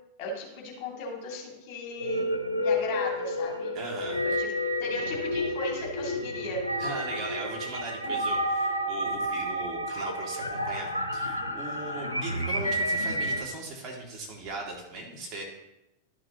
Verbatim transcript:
é o tipo de conteúdo, assim, que me agrada, sabe? Aham. Eu, tipo, teria o tipo de influência que eu seguiria. Ah, legal, legal. Eu vou te mandar depois o, o, o, vi- o canal pra você acompanhar. O, e normalmente quando você faz meditação, você faz meditação guiada também? Você.